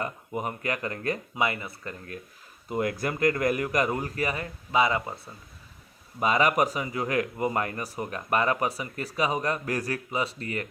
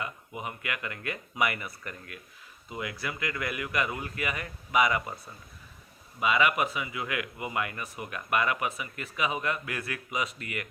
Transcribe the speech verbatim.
वो हम क्या करेंगे, माइनस करेंगे। तो एग्जेम्प्टेड वैल्यू का रूल क्या है, बारह परसेंट। बारह परसेंट जो है वो माइनस होगा। बारह परसेंट किसका होगा, बेसिक प्लस डी ए